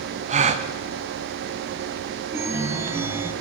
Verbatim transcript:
(no speech)